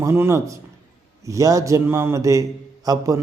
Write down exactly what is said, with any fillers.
म्हणूनच या जन्मामध्ये आपण